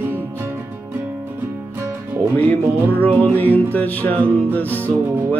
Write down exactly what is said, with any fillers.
Om imorgon inte kändes så